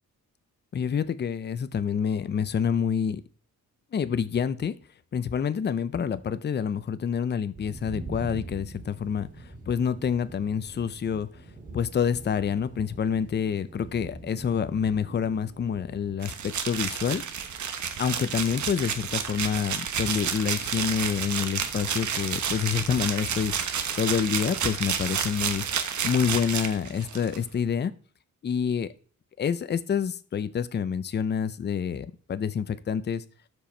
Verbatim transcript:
Oye, fíjate que eso también me me suena muy, eh, brillante, principalmente también para la parte de a lo mejor tener una limpieza adecuada y que de cierta forma, pues, no tenga también sucio, pues, toda esta área, ¿no? Principalmente creo que eso me mejora más como el aspecto visual, aunque también, pues, de cierta forma, pues, le la higiene en el espacio que, pues, de cierta manera estoy todo el día, pues, me parece muy muy buena esta esta idea. Y es estas toallitas que me mencionas de pa desinfectantes,